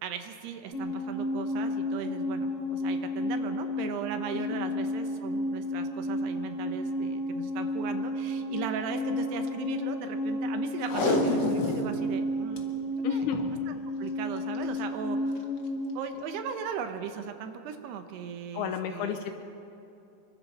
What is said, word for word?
A veces sí, están pasando cosas y tú dices: "Bueno, o sea, hay que atenderlo", ¿no? Pero la mayor de las veces son nuestras cosas ahí mentales de que nos están jugando. Y la verdad es que entonces ya escribirlo, de repente a mí sí me ha pasado que lo escribo y digo así de: "Mm, creo que no es tan complicado", ¿sabes? O sea, o o o ya mañana lo reviso, o sea, tampoco es como O a que, la mejor y este sí